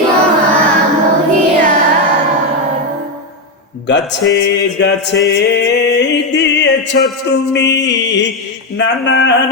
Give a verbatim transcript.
গাছে গাছে দিয়েছ তুমি নানা